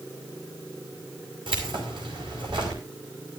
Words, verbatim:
(no speech)